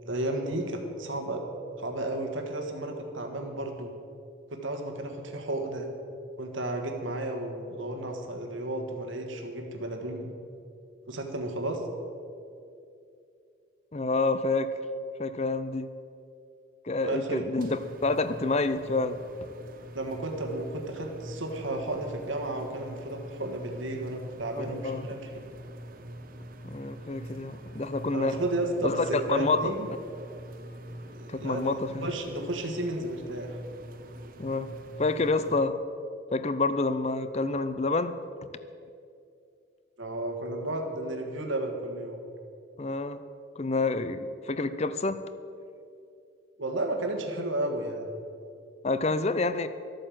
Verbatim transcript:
الايام دي كانت صعبه، صعبه قوي. فاكر اصلا ما انا كنت تعبان برضو، كنت عاوز مكان اخد فيه حقنه، وانت جيت معايا ودورنا على الصيدليات وما لقيتش، وجبت بنادول مسكن وخلاص. اه، فاكر فاكر الايام دي. ك- واخر ك- انت ساعتها كنت ميت فعلا. لما كنت لما كنت اخدت الصبح حقنه في الجامعه، وكان المفروض اخد حقنه بالليل وانا كنت تعبان ومش اه، قادر. آه، فاكر يعني ده احنا كنا. المفروض يا اسطى في اصلا كانت الذكريات دي مرمطه، كانت يعني مرمطه فعلا. نخش نخش سيمنز مرتاح. اه، فاكر يا اسطى. فاكر برضو لما اكلنا من بلبن. اه كنا بنقعد نريفيو لبن كل يوم. اه، كنا. فاكر الكبسه. والله ما كانتش حلوه قوي يعني. آه كان بالنسبه لي يعني